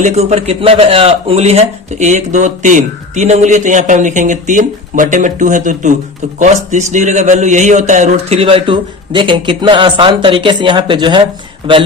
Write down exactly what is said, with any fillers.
के ऊपर कितना उंगली है, तो एक दो तीन, तीन उंगली है, तो यहाँ पे हम लिखेंगे तीन, बटे में टू है तो टू, तो cos तीस डिग्री का वैल्यू यही होता है रूट थ्री बाई टू। देखें कितना आसान तरीके से यहाँ पे जो है वैल्यू